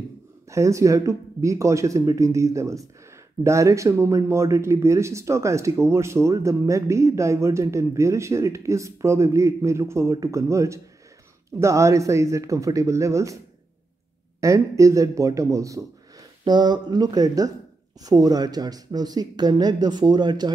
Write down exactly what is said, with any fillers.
Hence, you have to be cautious in between these levels. Direction movement moderately bearish, stochastic oversold. The M A C D divergent and bearish here. It is probably, it may look forward to converge. The R S I is at comfortable levels and is at bottom also. Now look at the four hour charts. Now see, connect the four hour chart